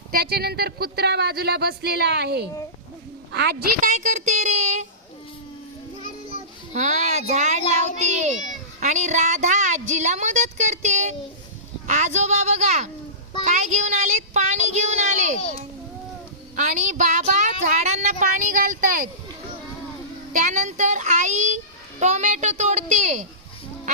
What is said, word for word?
त्याच्यानंतर कुत्रा बाजूला बसलेला आहे. आजी काय करते रे? हा, झाड लावते. आणि राधा आजीला मदत करते. आजोबा बघा काय घेऊन आलेत? पाणी घेऊन आलेत. आणि बाबा झाडांना पाणी घालतायत. त्यानंतर आई टोमॅटो तोडते.